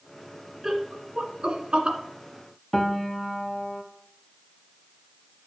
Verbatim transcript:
(no speech)